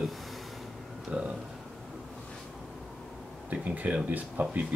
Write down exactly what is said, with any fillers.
uh, taking care of this puppy.